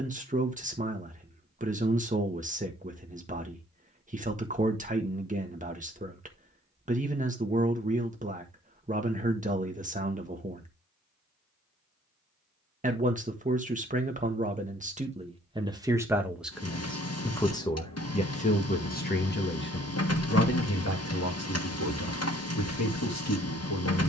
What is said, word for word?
strove to smile at him, but his own soul was sick within his body. He felt the cord tighten again about his throat. But even as the world reeled black, Robin heard dully the sound of a horn. At once the forester sprang upon Robin and Stutely, and a fierce battle was commenced. Footsore, yet filled with a strange elation, Robin came back to Locksley before dawn, with faithful Stutely forlornly